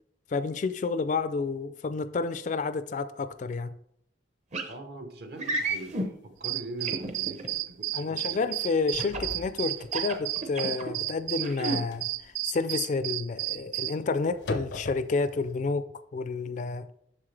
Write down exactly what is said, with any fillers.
فبنشيل شغل بعض و... فبنضطر نشتغل عدد ساعات اكتر يعني. اه انت شغال ايه صحيح؟ فكرني ليه، انا ما قلتليش انت كنت انا شغال ايه؟ شغال في شركة نتورك كده بت... بتقدم سيرفيس الانترنت للشركات والبنوك